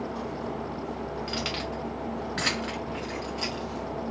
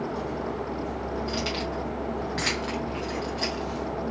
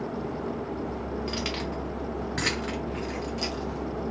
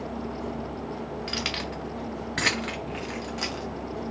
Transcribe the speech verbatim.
(no speech)